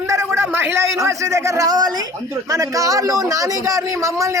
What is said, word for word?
అందరూ కూడా మహిళా యూనివర్సిటీ దగ్గర రావాలి. మన కార్లు నాని గారిని మమ్మల్ని